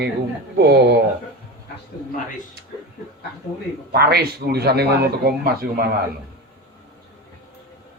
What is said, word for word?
Umpo. Paris. Paris tulisane ngono teko emas iku malah.